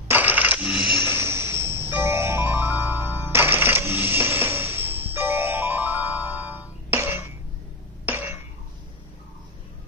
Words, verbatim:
(no speech)